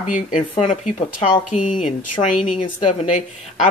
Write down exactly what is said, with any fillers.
be in front of people talking and training and stuff, and they I